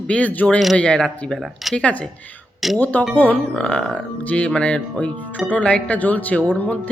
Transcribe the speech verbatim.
বেশ জোরে হয়ে যায় রাত্রিবেলা, ঠিক আছে। ও তখন যে মানে ওই ছোট লাইটটা জ্বলছে ওর মধ্যে